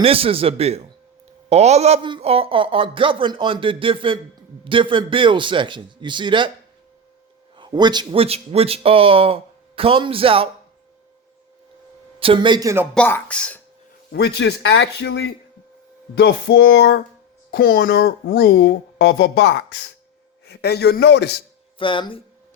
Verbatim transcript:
This is a bill. All of them are, are, are governed under different different bill sections. You see that? Which which which uh comes out to making a box, which is actually the four corner rule of a box. And you'll notice, family,